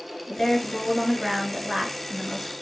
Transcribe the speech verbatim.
There is gold on the ground that laughs in the most